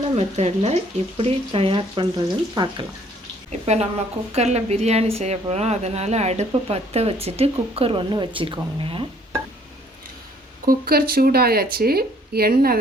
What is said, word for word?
இந்த மெத்தடில் எப்படி தயார் பண்ணுறதுன்னு பார்க்கலாம். இப்போ நம்ம குக்கரில் பிரியாணி செய்ய போகிறோம். அதனால் அடுப்பை பற்ற வச்சுட்டு குக்கர் ஒன்று வச்சுக்கோங்க. குக்கர் சூடாயாச்சு. எண்ணெய்